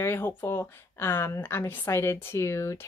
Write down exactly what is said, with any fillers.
very hopeful. Um, I'm excited to